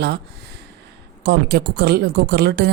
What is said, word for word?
കുഴയ്ക്കുക കുക്കറിൽ കുക്കറിലിട്ട്